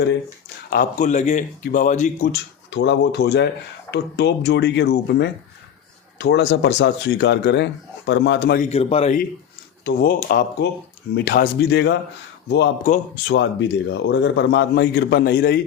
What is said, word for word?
करे, आपको लगे कि बाबा जी कुछ थोड़ा बहुत हो जाए, तो टॉप जोड़ी के रूप में थोड़ा सा प्रसाद स्वीकार करें। परमात्मा की कृपा रही तो वो आपको मिठास भी देगा, वो आपको स्वाद भी देगा। और अगर परमात्मा की कृपा नहीं रही